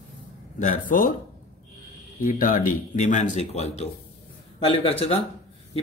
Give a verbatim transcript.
Therefore, eta d demand is equal to value கிடைச்சதா?